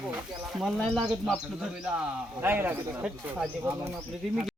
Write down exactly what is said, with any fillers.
मला नाही लागत माप नाही लागत